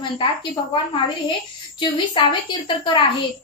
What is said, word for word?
म्हणतात की भगवान महावीर हे चोवीसावे तीर्थंकर आहेत.